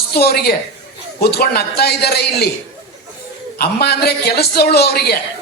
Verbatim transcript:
ಅವರಿಗೆ ಕೂತ್ಕೊಂಡು ನಗ್ತಾ ಇದ್ದಾರೆ ಇಲ್ಲಿ. ಅಮ್ಮ ಅಂದ್ರೆ ಕೆಲಸದವಳು ಅವರಿಗೆ.